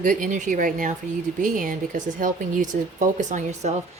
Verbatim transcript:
good energy right now for you to be in, because it's helping you to focus on yourself